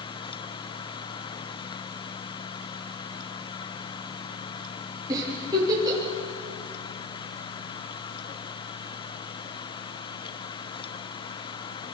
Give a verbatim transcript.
(no speech)